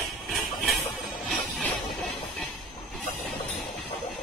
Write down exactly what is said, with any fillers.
(no speech)